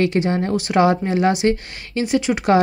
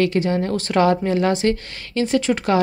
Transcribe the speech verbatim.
लेके जाना है। उस रात में अल्लाह से इनसे छुटकारा